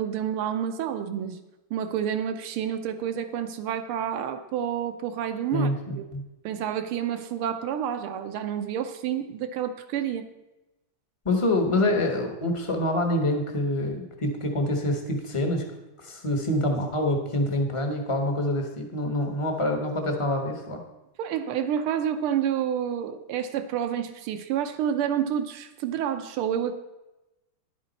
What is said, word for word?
deu-me lá umas aulas, mas uma coisa é numa piscina, outra coisa é quando se vai para, para, o, para o raio do mar. Eu pensava que ia-me afogar para lá, já, já não via o fim daquela porcaria. Mas, mas é, o pessoal, não há lá ninguém que, que, que aconteça esse tipo de cenas, que, que se sinta mal ou que entre em pânico, alguma coisa desse tipo? Não, não, não, não acontece nada disso lá? É, por acaso, eu quando esta prova em específico, eu acho que eles eram todos federados, só eu